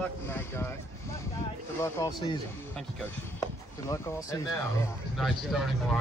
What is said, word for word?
Good luck tonight, guys. Good luck all season. Thank you, Coach. Good luck all season. And now, tonight's starting line.